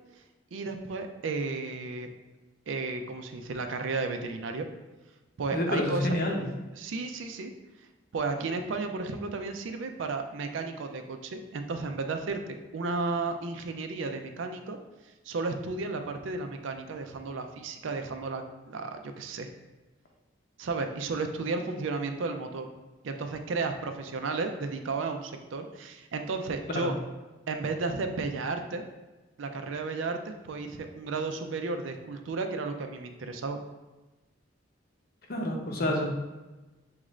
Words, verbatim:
Y después, eh, eh, ¿cómo se dice? La carrera de veterinario. Pues Oye, hay pero es cosas... genial. Sí, sí, sí. Pues aquí en España, por ejemplo, también sirve para mecánicos de coche. Entonces, en vez de hacerte una ingeniería de mecánica, solo estudias la parte de la mecánica, dejando la física, dejando la, la yo qué sé, ¿sabes? Y solo estudias el funcionamiento del motor. Y entonces creas profesionales dedicados a un sector. Entonces, Claro. yo, en vez de hacer Bellas Artes, la carrera de Bellas Artes, pues hice un grado superior de escultura, que era lo que a mí me interesaba. Claro, o sea,